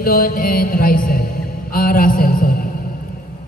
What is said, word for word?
Don and Russell. Uh, Russell, sorry.